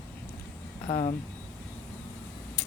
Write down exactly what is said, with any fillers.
Um,